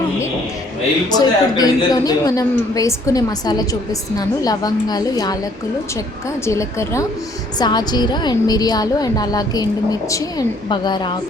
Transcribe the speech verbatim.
So ఇప్పుడు దీంట్లోనే మనం వేసుకునే మసాలా చూపిస్తున్నాను. లవంగాలు, యాలకులు, చెక్క, జీలకర్ర, సాజీర అండ్ మిరియాలు అండ్ అలాగే ఎండుమిర్చి అండ్ బగారా ఆకు.